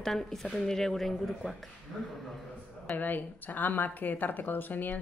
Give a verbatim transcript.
Tan izaten dire gure ingurukoak. Bai, bai, amak tarteko duzenien